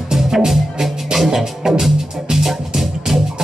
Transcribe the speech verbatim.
(no speech)